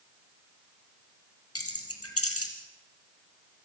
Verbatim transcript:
(no speech)